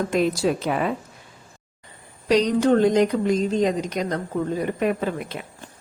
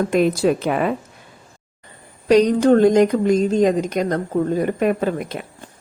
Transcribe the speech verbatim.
തേച്ച് വെക്കാം. പെയിന്റ് ഉള്ളിലേക്ക് ബ്ലീഡ് ചെയ്യാതിരിക്കാൻ നമുക്ക് ഉള്ളിലൊരു പേപ്പർ വെക്കാം.